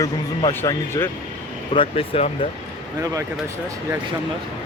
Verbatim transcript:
Vlogumuzun başlangıcı. Burak Bey selam de. Merhaba arkadaşlar, iyi akşamlar.